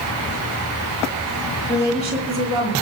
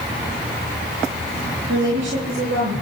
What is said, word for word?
The ladyship is a Roman.